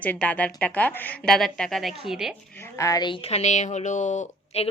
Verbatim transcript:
যে দাদার টাকা দাদার টাকা দেখিয়ে দে। আর এইখানে হলো